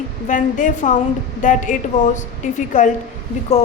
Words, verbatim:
when they found that it was difficult because